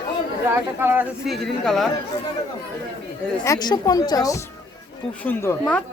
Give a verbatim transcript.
একটা কালার আছে sea green colour একশো পঞ্চাশ, খুব সুন্দর।